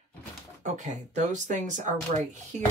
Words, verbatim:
Okay, those things are right here.